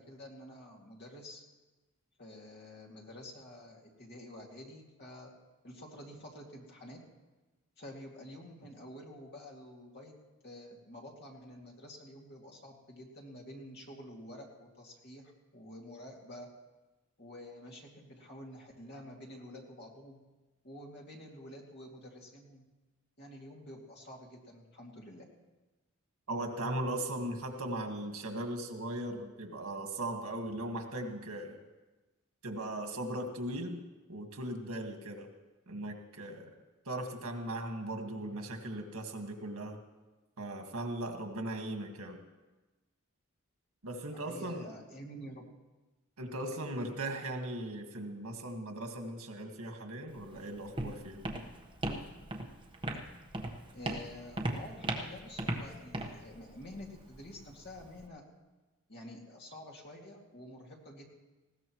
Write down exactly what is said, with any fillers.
كده ان انا مدرس في مدرسه ابتدائي واعدادي، فالفتره دي فتره امتحانات، فبيبقى اليوم من اوله بقى لغايه ما بطلع من المدرسه اليوم بيبقى صعب جدا، ما بين شغل وورق وتصحيح ومراقبه ومشاكل بنحاول نحلها ما بين الولاد وبعضهم وما بين الولاد ومدرسينهم. يعني اليوم بيبقى صعب جدا الحمد لله. هو التعامل اصلا حتى مع الشباب الصغير بيبقى صعب قوي، اللي هو محتاج تبقى صبرك طويل وطولة بال كده، انك تعرف تتعامل معاهم برضو والمشاكل اللي بتحصل دي كلها. ففعلا لا، ربنا يعينك يعني. بس انت اصلا امين يا رب. انت اصلا مرتاح يعني في مثلا المدرسة اللي انت شغال فيها حاليا، ولا ايه الاخبار فيها؟ آه، هو الحمد لله. بص، هو مهنه التدريس نفسها مهنه يعني صعبه شويه ومرهقه جدا.